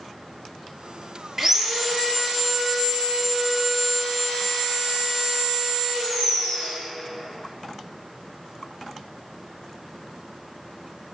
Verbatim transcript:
(no speech)